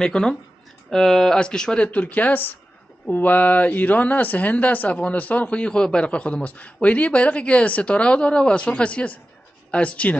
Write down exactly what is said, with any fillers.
میکنم. از کشور ترکیه است و ایران است، هند است، افغانستان، خودی خود بیرق خود ماست. و این بیرقی که ستاره ها داره و سرخ است از چین.